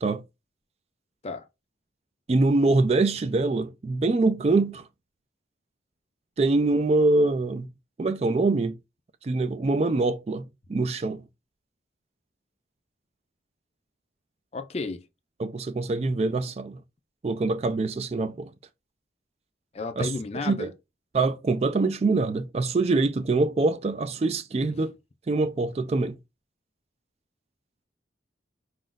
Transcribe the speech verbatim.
tá? Tá. E no nordeste dela, bem no canto, tem uma. Como é que é o nome? Aquele negócio, uma manopla no chão. Ok. É o que você consegue ver da sala, colocando a cabeça assim na porta. Ela A tá sua direita iluminada? tá completamente iluminada. À sua direita tem uma porta, à sua esquerda tem uma porta também.